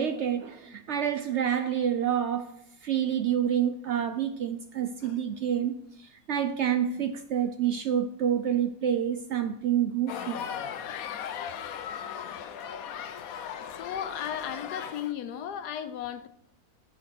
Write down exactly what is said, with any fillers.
irritated. Adults rarely laugh freely during uh, weekends. A silly game night can fix that. We should totally play something goofy. So uh, another thing, you know, I want